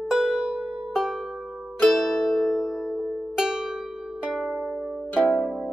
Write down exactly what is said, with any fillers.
(no speech)